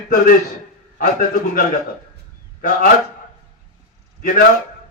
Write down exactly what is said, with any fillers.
इतर देश आज त्यांचं गुणगान गातात का आज गेल्या